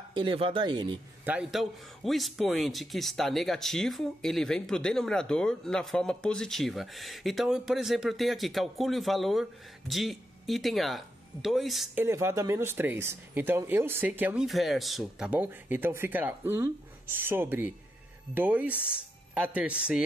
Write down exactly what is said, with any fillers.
elevado a n, tá? Então, o expoente que está negativo, ele vem para o denominador na forma positiva. Então, por exemplo, eu tenho aqui, calcule o valor de item A, dois elevado a menos três. Então, eu sei que é o inverso, tá bom? Então, ficará um sobre dois a terceira